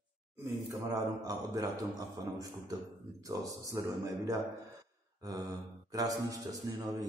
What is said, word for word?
mým kamarádům a odběratelům a fanouškům, co sleduje moje videa, krásný, šťastný nový